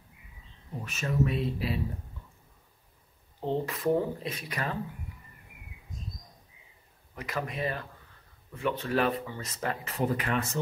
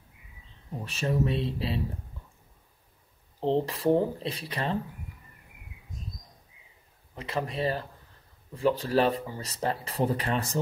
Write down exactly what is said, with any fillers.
or show me in orb form if you can. I come here with lots of love and respect for the castle.